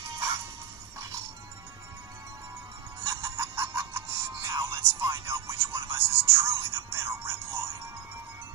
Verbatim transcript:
Now let's find out which one of us is truly the better Reploid.